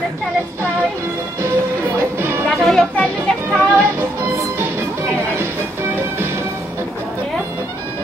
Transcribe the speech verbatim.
Tell a story. Got all your friends in the towers?